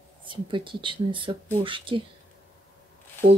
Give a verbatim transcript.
Симпатичные сапожки.